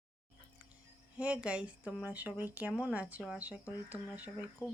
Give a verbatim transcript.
Hey guys, তোমরা সবাই কেমন আছো? আশা করি তোমরা সবাই খুব